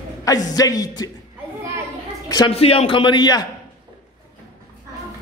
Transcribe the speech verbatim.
الزيت. شمسية أم قمرية؟